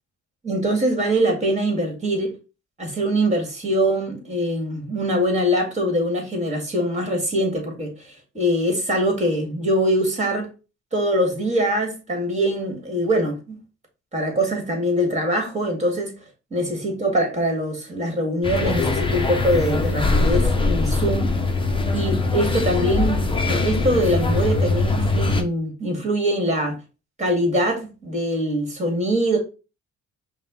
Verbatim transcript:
Entonces vale la pena invertir, hacer una inversión en una buena laptop de una generación más reciente, porque eh, es algo que yo voy a usar todos los días, también, eh, bueno, para cosas también del trabajo, entonces necesito para, para los, las reuniones, necesito un poco de, de rapidez en Zoom. Y esto también, esto de la memoria también in- influye en la calidad del sonido